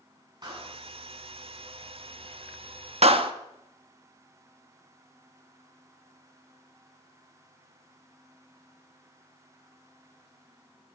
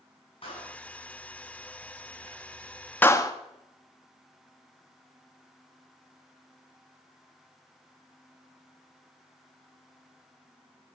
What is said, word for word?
(no speech)